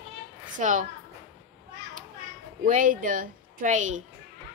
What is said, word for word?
So, weigh the tray.